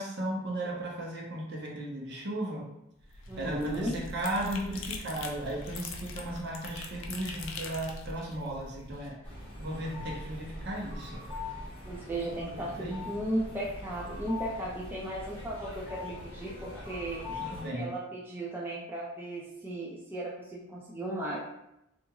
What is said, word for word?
quando era para fazer, quando teve aquele dia de chuva, era para ter secado e lubrificado. Aí por isso fica umas marcas de ferrugem pela, pelas molas. Então é, vou ver, tem que verificar isso. Mas veja, tem que estar tudo impecável, impecável. E tem mais um favor que eu quero lhe pedir, porque ela pediu também para ver se, se era possível conseguir um mago.